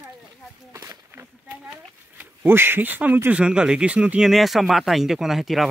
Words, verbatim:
Oxe, isso faz muitos anos, galera, que isso não tinha nem essa mata ainda quando a gente tirava.